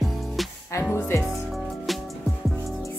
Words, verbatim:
And who's this?